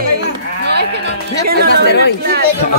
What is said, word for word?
No, es que no.